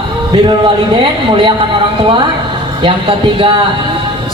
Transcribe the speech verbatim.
Birrul walidain, muliakan orang tua. Yang ketiga,